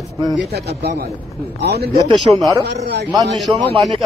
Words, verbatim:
የተቀባ ማለት ነው አሁን እንደው የተሾመ አይደል ማን ሾመው ማን